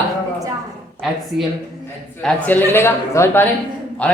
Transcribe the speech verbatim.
H C L H C L निकलेगा, समझ पा रहे?